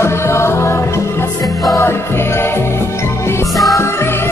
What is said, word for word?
No sé por qué.